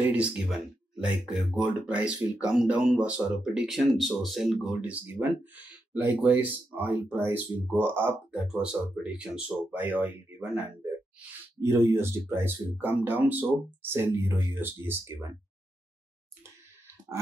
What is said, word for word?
trade is given, like uh, gold price will come down was our prediction, so sell gold is given. Likewise, oil price will go up, that was our prediction, so buy oil given, and uh, Euro U S D price will come down, so sell Euro U S D is given.